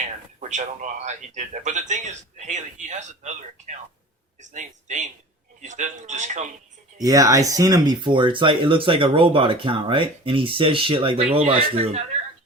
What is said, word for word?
hand, which I don't know how he did that. But the thing is, Haley, he has another account. His name's Damien. He doesn't just come. Yeah, I seen him before. It's like it looks like a robot account, right? And he says shit like the Wait, robots do. Another